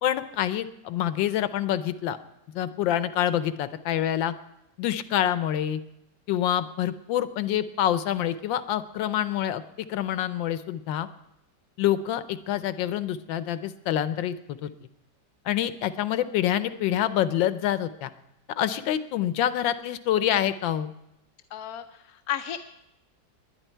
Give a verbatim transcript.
पण काही मागे जर आपण बघितला, जर पुराण काळ बघितला, तर काही वेळेला दुष्काळामुळे किंवा भरपूर म्हणजे पावसामुळे किंवा अक्रमणामुळे अतिक्रमणांमुळे सुद्धा लोकं एका जागेवरून दुसऱ्या जागेत स्थलांतरित होत होती आणि त्याच्यामध्ये पिढ्यानपिढ्या बदलत जात होत्या. तर अशी काही तुमच्या घरातली स्टोरी आहे का हो? अ, आहे.